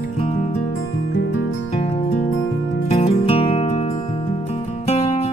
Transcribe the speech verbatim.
(no speech)